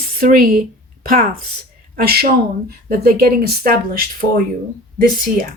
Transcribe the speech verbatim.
three paths are shown that they're getting established for you this year.